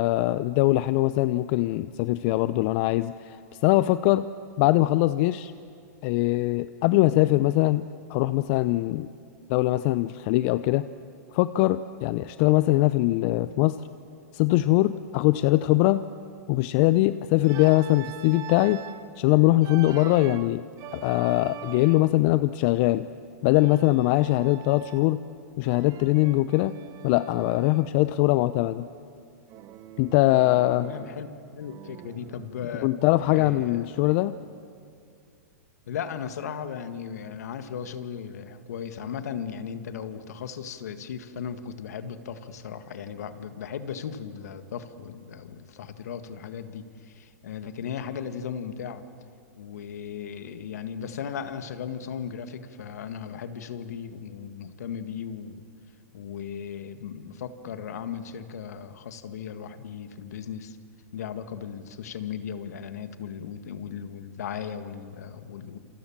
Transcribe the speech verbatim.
دولة حلوة مثلا ممكن تسافر فيها برضو لو انا عايز. بس انا بفكر بعد ما اخلص جيش، آه، قبل ما اسافر مثلا اروح مثلا دولة مثلا في الخليج او كده. بفكر يعني اشتغل مثلا هنا في ال- في مصر ست شهور، اخد شهادة خبرة، وبالشهادة دي اسافر بيها مثلا في السي في بتاعي، عشان لما اروح لفندق بره يعني ابقى جاي له مثلا ان انا كنت شغال، بدل مثلا ما معايا شهادات بثلاث شهور وشهادات تريننج وكده. فلا انا بقى رايح له بشهادة خبرة معتمدة. انت تمام، حلو. حلو الفكرة دي. طب كنت تعرف حاجة عن آه، الشغل ده؟ لا انا صراحه يعني انا عارف لو شغل كويس عامه. يعني انت لو تخصص شيف، فانا كنت بحب الطبخ الصراحه. يعني بح- بحب اشوف الطبخ وال- والتحضيرات والحاجات دي. آه، لكن هي حاجه لذيذه وممتعه. ويعني بس انا لا، انا شغال مصمم جرافيك، فانا بحب شغلي ومهتم بيه و... وبفكر اعمل شركه خاصه بيا لوحدي في البيزنس، ليها علاقه بالسوشيال ميديا والاعلانات وال... وال... والدعايه وال...